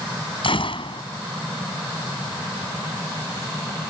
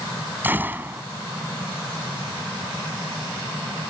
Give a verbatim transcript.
(no speech)